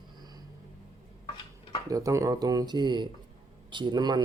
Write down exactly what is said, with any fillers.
เดี๋ยวต้องเอาตรงที่ฉีดน้ำมัน